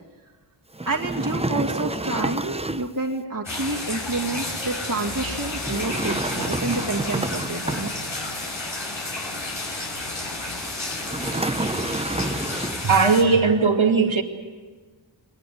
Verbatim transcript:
And in due course of time, you can actually implement the transition method in the content development. I am totally agree.